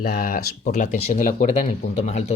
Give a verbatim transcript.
la, por la tensión de la cuerda en el punto más alto